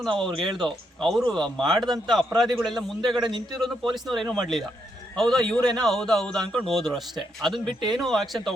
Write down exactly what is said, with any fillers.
ನಾವು ಅವ್ರಿಗೆ ಹೇಳ್ದೋ, ಅವರು ಮಾಡಿದಂಥ ಅಪರಾಧಿಗಳೆಲ್ಲ ಮುಂದೆಗಡೆ ನಿಂತಿರೋದು ಪೊಲೀಸ್ನವ್ರು ಏನೂ ಮಾಡಲಿಲ್ಲ. ಹೌದಾ ಇವ್ರೇನೋ ಹೌದಾ ಹೌದಾ ಅಂದ್ಕೊಂಡು ಹೋದ್ರು ಅಷ್ಟೇ. ಅದನ್ನ ಬಿಟ್ಟು ಏನೂ ಆ್ಯಕ್ಷನ್ ತಗೋ